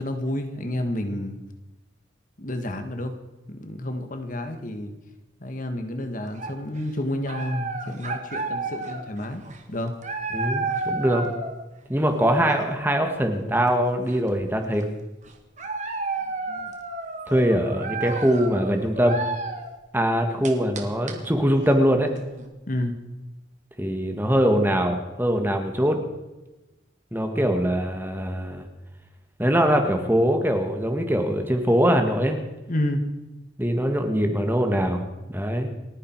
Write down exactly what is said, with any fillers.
nó vui, anh em mình đơn giản mà đâu, không có con gái thì anh em mình cứ đơn giản sống chung với nhau, chuyện nói chuyện tâm sự em thoải mái được. Ừ, cũng được, nhưng mà có hai hai option tao đi rồi thì tao thấy thuê ở những cái khu mà gần trung tâm, à khu mà nó khu, khu trung tâm luôn đấy. Ừ. Thì nó hơi ồn ào, hơi ồn ào một chút, nó kiểu là đấy, nó là kiểu phố, kiểu giống như kiểu ở trên phố ở Hà Nội ấy. Ừ. Đi nó nhộn nhịp mà nó ồn ào đấy.